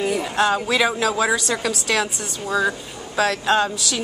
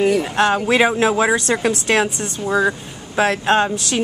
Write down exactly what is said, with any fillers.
Uh, we don't know what her circumstances were, but um, she